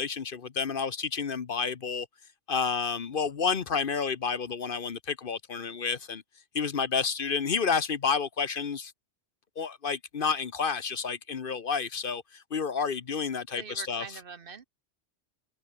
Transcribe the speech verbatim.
relationship with them, and I was teaching them Bible. Um, well, one primarily Bible, the one I won the pickleball tournament with, and he was my best student. He would ask me Bible questions, like not in class, just like in real life. So we were already doing that So type you of were kind stuff. of a mentor.